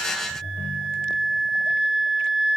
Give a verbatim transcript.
(no speech)